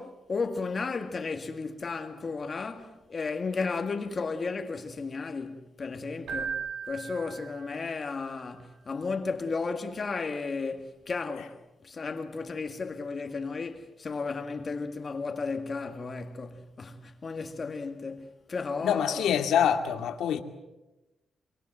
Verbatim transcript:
o con altre civiltà ancora eh, in grado di cogliere questi segnali, per esempio. Questo secondo me ha, ha molta più logica e chiaro sarebbe un po' triste perché vuol dire che noi siamo veramente all'ultima ruota del carro, ecco, onestamente. Però... No, ma sì, esatto, ma poi